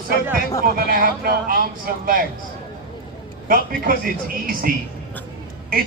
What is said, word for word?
So thankful that I have no arms and legs. Not because it's easy. It's